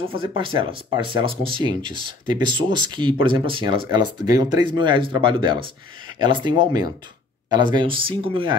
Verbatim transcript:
Vou fazer parcelas, parcelas conscientes. Tem pessoas que, por exemplo, assim, elas, elas ganham três mil reais do trabalho delas. Elas têm um aumento. Elas ganham cinco mil reais.